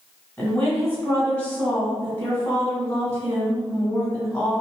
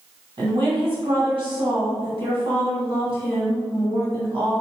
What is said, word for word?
And when his brothers saw that their father loved him more than all